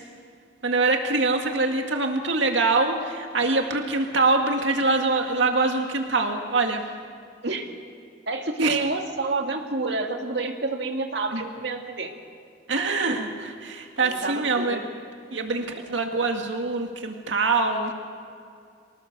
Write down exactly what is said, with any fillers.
Quando eu era criança, aquilo ali estava muito legal. Aí ia pro quintal, brincar de Lagoa Azul no quintal. Olha. É que você queria emoção, aventura. Tá tudo bem, porque eu tô bem metade, eu tô vendo T V. É assim mesmo. Ia brincar de Lagoa Azul no quintal.